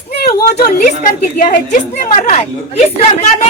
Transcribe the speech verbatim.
जिसने वो जो लिस्ट करके दिया है, जिसने मर रहा है, इस लड़का ने